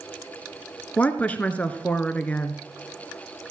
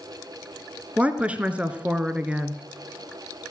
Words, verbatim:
Why push myself forward again?